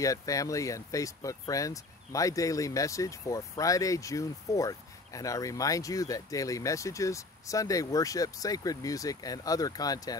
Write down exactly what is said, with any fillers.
Yet family and Facebook friends, my daily message for Friday, June fourth, and I remind you that daily messages, Sunday worship, sacred music, and other content